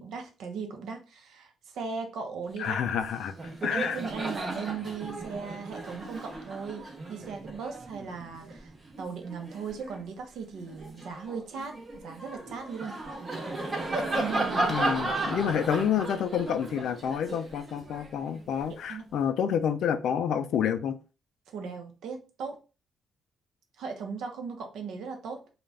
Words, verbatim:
Cũng đắt, cái gì cũng đắt. Xe cộ đi đắt. Em khuyên anh là nên đi xe hệ thống công cộng thôi, đi xe bus hay là tàu điện ngầm thôi, chứ còn đi taxi thì giá hơi chát, giá rất là chát luôn. Ừ. Nhưng mà hệ thống giao thông công cộng thì là có ấy không, có có có có có uh, tốt hay không, tức là có họ phủ đều không? Phủ đều, tết tốt. Hệ thống giao thông công cộng bên đấy rất là tốt.